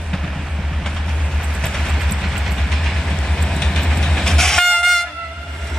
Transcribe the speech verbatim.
(no speech)